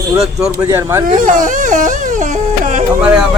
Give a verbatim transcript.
સુરત ચોર બજાર માર્કેટમાં અમારે